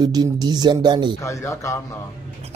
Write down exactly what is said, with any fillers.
d'une dizaine d'années.